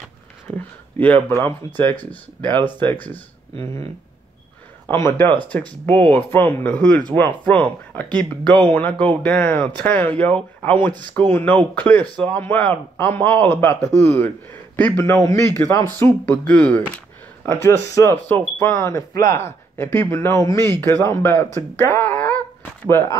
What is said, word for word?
Yeah, but I'm from Texas, Dallas, Texas. Mm-hmm. I'm a Dallas, Texas boy from the hood is where I'm from. I keep it going, I go downtown, yo. I went to school in Oak Cliff, so I'm out, I'm all about the hood. People know me because I'm super good. I dress up so fine and fly, and people know me because I'm about to die. But I